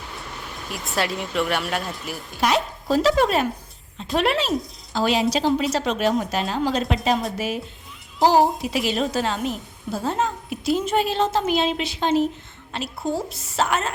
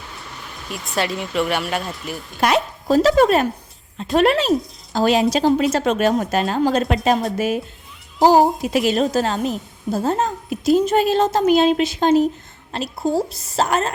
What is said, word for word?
हीच साडी मी प्रोग्रामला घातली होती. काय? कोणता प्रोग्राम? आठवलं नाही? अहो यांच्या कंपनीचा प्रोग्राम होता ना मगरपट्ट्यामध्ये. हो तिथे गेलो होतो ना आम्ही. बघा ना किती एन्जॉय केला होता मी आणि प्रिशिकानी आणि खूप सारा